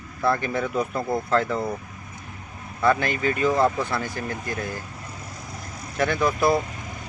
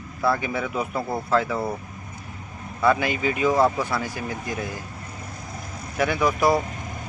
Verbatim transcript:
ताकि मेरे दोस्तों को फ़ायदा हो, हर नई वीडियो आपको आसानी से मिलती रहे। चलें दोस्तों